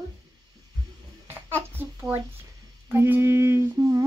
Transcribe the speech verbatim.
Aqui pode. Pode. Hum.